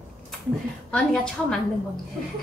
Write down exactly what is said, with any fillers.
언니가 처음 만든 건데.